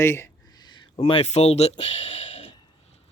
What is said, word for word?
We may fold it